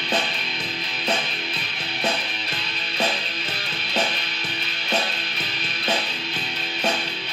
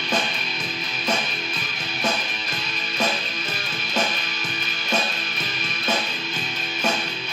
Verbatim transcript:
(no speech)